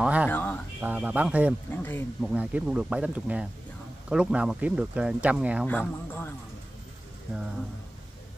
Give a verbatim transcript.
ha. Đó. Và bà bán thêm. Bán thêm. Một ngày kiếm cũng được bảy tám chục ngàn. Đó. Có lúc nào mà kiếm được trăm ngàn không bà? Không, không có đâu. À.